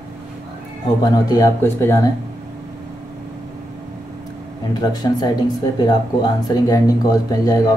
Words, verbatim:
open होती है आपको इस पे जाना है, इंट्रोडक्शन सेटिंग्स पे, फिर आपको आंसरिंग एंडिंग कॉल्स मिल जाएगा